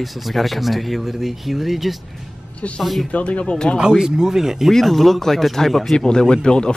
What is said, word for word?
We gotta come in. He literally, he literally just, just saw you building up a wall. Dude, I was moving it. We look like the type of people that would build a